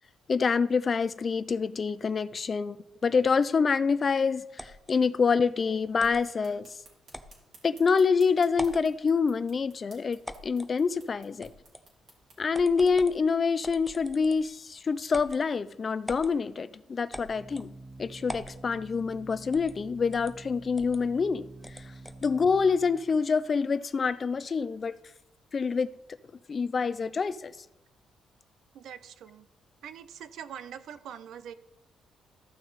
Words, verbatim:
It amplifies creativity, connection, but it also magnifies inequality, biases. Technology doesn't correct human nature, it intensifies it. And in the end, innovation should be should serve life, not dominate it. That's what I think. It should expand human possibility without shrinking human meaning. The goal isn't future filled with smarter machine, but filled with wiser choices. That's true. And it's such a wonderful conversation